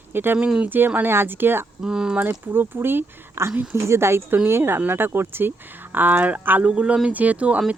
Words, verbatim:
এটা আমি নিজে মানে আজকে মানে পুরোপুরি আমি নিজে দায়িত্ব নিয়ে রান্নাটা করছি। আর আলুগুলো আমি যেহেতু আমি